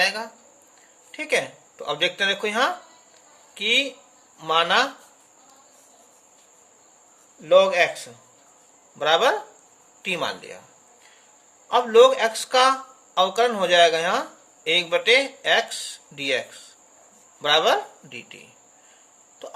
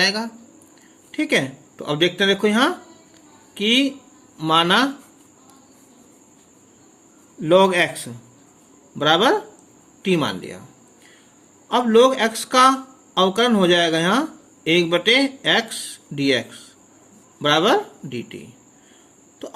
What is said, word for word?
आएगा। ठीक है, तो अब देखते हैं, देखो यहां कि माना log x बराबर t मान लिया। अब log x का अवकलन हो जाएगा यहां एक बटे एक्स डी एक्स बराबर डी टी।